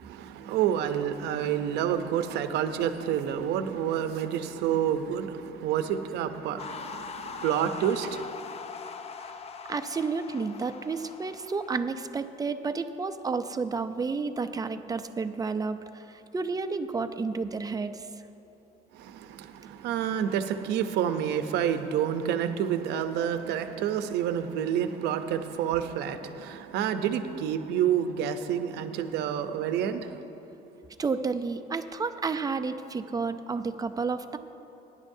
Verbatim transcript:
Oh, I, I love a good psychological thriller. What wa- made it so good? Was it a pa- plot twist? Absolutely, the twist were so unexpected, but it was also the way the characters were developed. You really got into their heads. Uh, that's a key for me. If I don't connect with other characters, even a brilliant plot can fall flat. Uh, did it keep you guessing until the very end? Totally. I thought I had it figured out a couple of times,